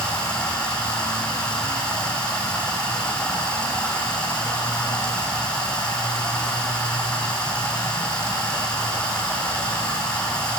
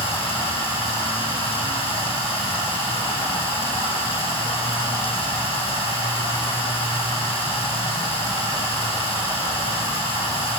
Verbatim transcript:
(no speech)